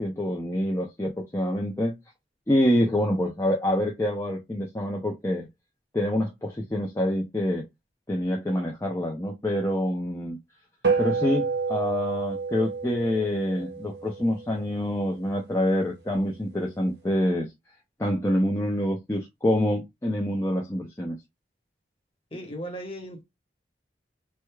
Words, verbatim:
cientos mil o así aproximadamente. Y dije, bueno, pues a ver, a ver qué hago el fin de semana porque tenía unas posiciones ahí que tenía que manejarlas, ¿no? Pero, pero sí, uh, creo que los próximos años van a traer cambios interesantes tanto en el mundo de los negocios como en el mundo de las inversiones. Sí, igual ahí hay un